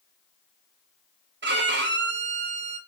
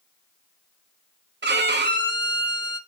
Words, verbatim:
(no speech)